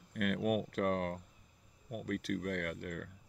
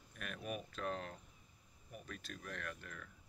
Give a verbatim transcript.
and it won't uh, won't be too bad there.